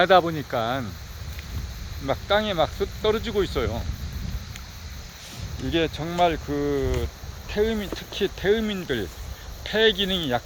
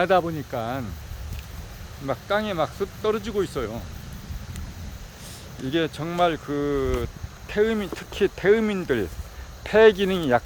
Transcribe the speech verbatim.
하다 보니까 막 땅에 막 떨어지고 있어요. 이게 정말 그 태음인, 특히 태음인들 폐 기능이 약